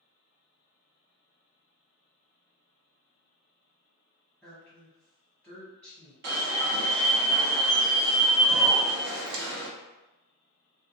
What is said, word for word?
thirteen.